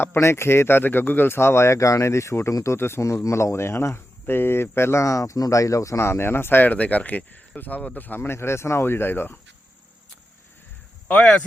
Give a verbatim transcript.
ਆਪਣੇ ਖੇਤ ਅੱਜ ਗੱਗੂ ਗਿੱਲ ਸਾਹਿਬ ਆਇਆ ਗਾਣੇ ਦੀ ਸ਼ੂਟਿੰਗ ਤੋਂ ਤੇ ਤੁਹਾਨੂੰ ਮਿਲਾਉਂਦੇ ਹਨਾ ਤੇ ਪਹਿਲਾਂ ਤੁਹਾਨੂੰ ਡਾਇਲੌਗ ਸੁਣਾਉਂਦੇ ਆ ਨਾ ਸਾਈਡ ਤੇ ਕਰਕੇ ਸਾਹਿਬ ਉਧਰ ਸਾਹਮਣੇ ਖੜੇ ਸੁਣਾਓ ਜੀ ਡਾਇਲੌਗ। ਓਏ